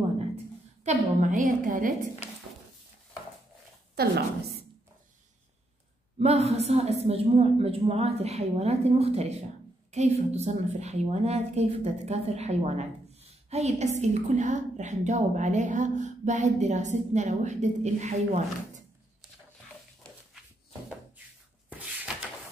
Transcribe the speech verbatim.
الحيوانات. تابعوا معي ثالث تلخيص. ما خصائص مجموع مجموعات الحيوانات المختلفة؟ كيف تصنف الحيوانات؟ كيف تتكاثر الحيوانات؟ هاي الأسئلة كلها رح نجاوب عليها بعد دراستنا لوحدة الحيوانات.